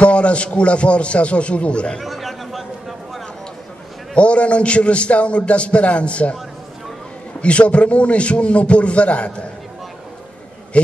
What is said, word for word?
Ora scuola forse la sua sutura. Ora non ci restavano da speranza, i suoi promuni sono polverati.